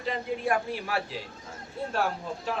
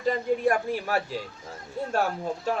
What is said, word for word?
ਜਿਹੜੀ ਆਪਣੀ ਮੱਝ ਹੈ ਉਹਦਾ ਮੁਹੱਬਤਾਂ